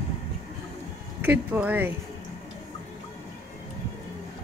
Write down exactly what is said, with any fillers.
Good boy.